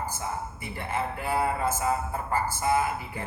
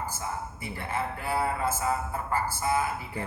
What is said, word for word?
Tidak ada rasa terpaksa di dalam